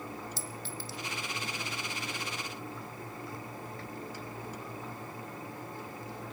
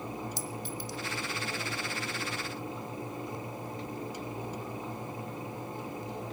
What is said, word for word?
(no speech)